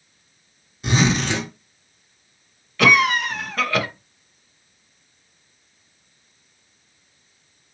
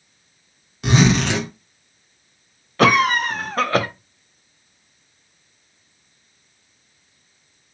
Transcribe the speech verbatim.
(no speech)